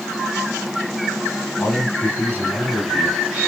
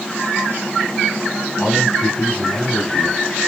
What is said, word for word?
All produce energy.